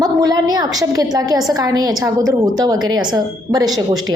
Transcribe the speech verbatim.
मग मुलांनी आक्षेप घेतला की असं काय नाही, याच्या अगोदर होतं वगैरे, असं बरेचशा गोष्टी